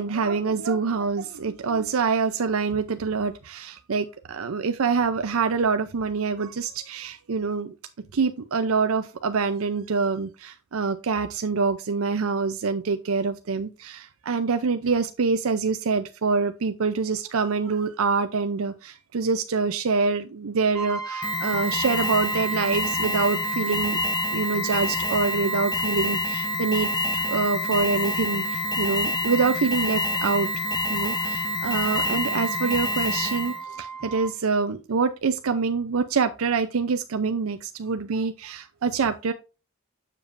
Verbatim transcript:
and having a zoo house. It also, I also align with it a lot. Like um, if I have had a lot of money, I would just, you know, keep a lot of abandoned um, uh, cats and dogs in my house and take care of them. And definitely a space, as you said, for people to just come and do art, and uh, to just uh, share their uh, uh, share about their lives without feeling, you know, judged, or without feeling the need uh, for anything, you know, without feeling left out, you know. Uh, and as for your question, that is, um, what is coming, what chapter I think is coming next would be a chapter